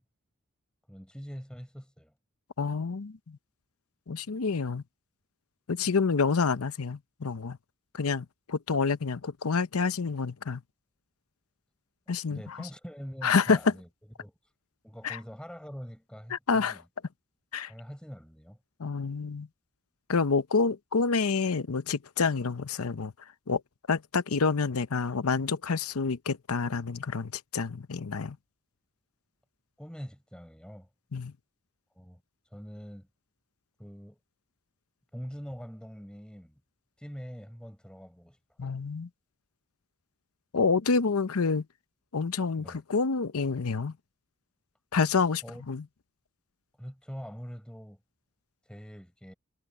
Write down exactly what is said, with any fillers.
그런 취지에서 했었어요. 어, 어, 신기해요. 지금은 명상 안 하세요? 그런 거. 그냥, 보통 원래 그냥 국궁 할 때 하시는 거니까. 하시는 거 네, 하시. 평소에는 잘 안 해요. 그리고 뭔가 거기서 하라 그러니까 아, 했지 잘 하진 않네요. 음, 그럼 뭐, 꿈, 꿈에 뭐 직장 이런 거 있어요? 뭐, 뭐, 딱, 딱 이러면 내가 뭐 만족할 수 있겠다라는 그런 직장이 있나요? 꿈의 직장이요. 음. 어, 저는 그 봉준호 감독님 팀에 한번 들어가 보고 싶어요. 음. 어, 어떻게 보면 그, 엄청 그 네. 꿈이 있네요. 달성하고 싶은 어, 꿈. 그렇죠. 아무래도 제일 이렇게